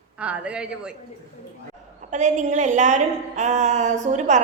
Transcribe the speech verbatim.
ആ അത് കഴിഞ്ഞ് പോയി. അപ്പോൾ അതായത് നിങ്ങളെല്ലാവരും സൂര്യ പറ